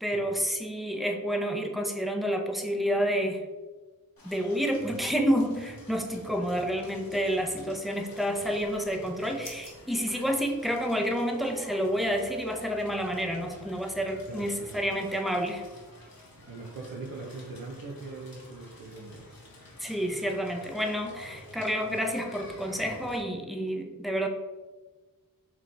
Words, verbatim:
pero sí es bueno ir considerando la posibilidad de, de huir porque no, no estoy cómoda, realmente la situación está saliéndose de control y si sigo así creo que en cualquier momento se lo voy a decir y va a ser de mala manera, no, no va a ser necesariamente amable. Sí, ciertamente. Bueno, Carlos, gracias por tu consejo y, y de verdad